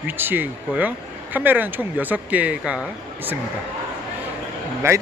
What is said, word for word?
위치해 있고요. 카메라는 총 여섯 개가 있습니다. 라이더